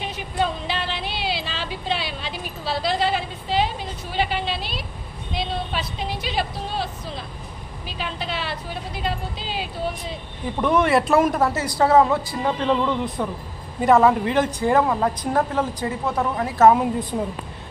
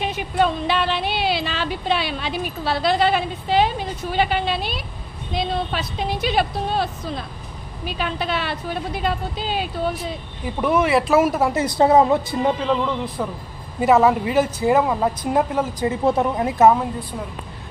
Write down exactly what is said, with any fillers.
రిలేషన్షిప్లో ఉండాలని నా అభిప్రాయం. అది మీకు వల్గర్గా కనిపిస్తే మీరు చూడకండి అని నేను ఫస్ట్ నుంచి చెప్తూనే వస్తున్నా. మీకు అంతగా చూడబుద్ధి కాకపోతే టోల్. ఇప్పుడు ఎట్లా ఉంటుంది అంటే ఇన్స్టాగ్రామ్లో చిన్న పిల్లలు కూడా చూస్తారు. మీరు అలాంటి వీడియోలు చేయడం వల్ల చిన్న పిల్లలు చెడిపోతారు అని కామెంట్ చేస్తున్నారు.